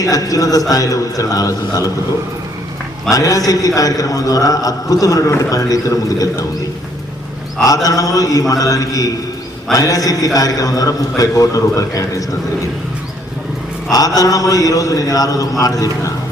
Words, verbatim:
అత్యున్నత స్థాయిలో ఉంచాలని ఆలోచన తలపుతూ మహిళా శక్తి కార్యక్రమం ద్వారా అద్భుతమైనటువంటి పనితీరు ముందుకెళ్తా ఉంది. ఆ తరుణంలో ఈ మండలానికి మహిళా శక్తి కార్యక్రమం ద్వారా ముప్పై కోట్ల రూపాయలు కేటాయించడం జరిగింది. ఆ తరుణంలో ఈరోజు నేను ఆ రోజు మాట చెప్పిన